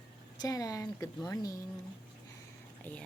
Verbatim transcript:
Charan! Good morning! Ayan,